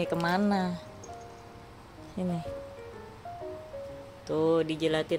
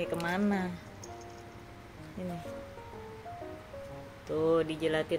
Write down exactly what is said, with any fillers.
Kemana ini tuh dijelatin